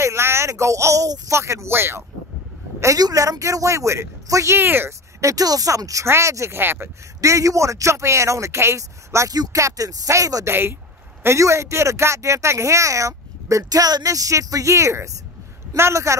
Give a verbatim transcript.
line and go old fucking well. And you let them get away with it for years until something tragic happened. Then you want to jump in on the case like you Captain Save-A-Day and you ain't did a goddamn thing. And here I am, been telling this shit for years. Now look how the